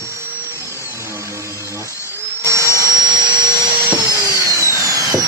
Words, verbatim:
(no speech)